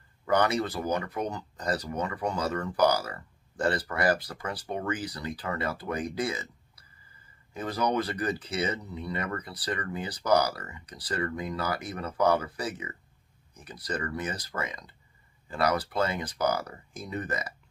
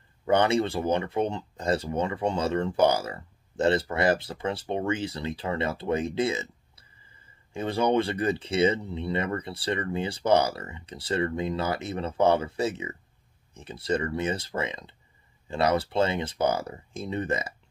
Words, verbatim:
Ronnie was a wonderful, has a wonderful mother and father. That is perhaps the principal reason he turned out the way he did. He was always a good kid, and he never considered me his father. He considered me not even a father figure. He considered me his friend, and I was playing his father. He knew that.